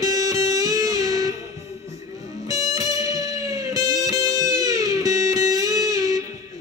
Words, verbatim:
(no speech)